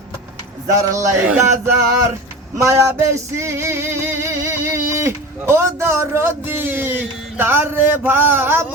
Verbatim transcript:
যার লাইগা যার মায়া বেশি ও দরদি তারে ভাব